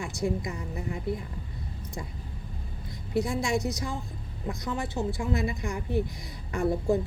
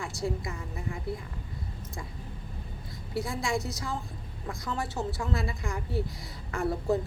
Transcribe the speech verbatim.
เช่นกันนะคะพี่ค่ะจ้ะพี่ท่านใดที่ชอบมาเข้ามาชมช่องนั้นนะคะพี่อ่ารบกวน